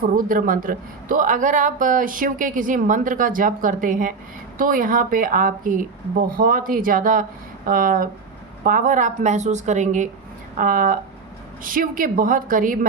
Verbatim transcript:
रुद्र मंत्र। तो अगर आप शिव के किसी मंत्र का जप करते हैं तो यहाँ पे आपकी बहुत ही ज़्यादा पावर आप महसूस करेंगे, आ, शिव के बहुत करीब